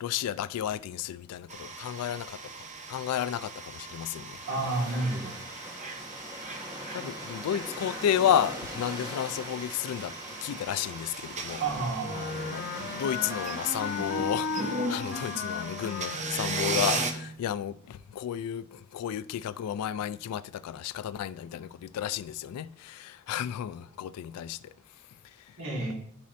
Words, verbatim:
ロシアだけを相手にするみたいなことが考えられなかったか考えられなかったかもしれませんね。ああ、なるほど。多分ドイツ皇帝はなんでフランスを攻撃するんだって聞いたらしいんですけれども、あドイツの参謀あのドイツの軍の参謀がいやもうこういうこういう計画は前々に決まってたから仕方ないんだみたいなこと言ったらしいんですよね、あの皇帝に対して。ええ